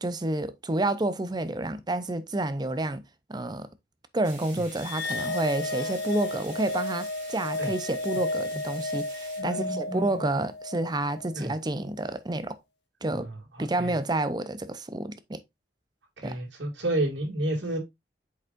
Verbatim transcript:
就是主要做付费流量，但是自然流量呃个人工作者他可能会写一些部落格，我可以帮他架可以写部落格的东西，但是写部落格是他自己要经营的内容，就比较没有在我的这个服务里面。OK， 所以你你也是